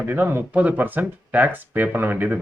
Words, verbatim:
அப்படின்னா முப்பது percent tax பே பண்ண வேண்டியது